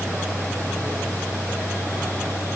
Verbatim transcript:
(no speech)